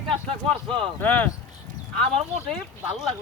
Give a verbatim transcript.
কাজটা করছো হ্যাঁ আমার মোটেই ভালো লাগলো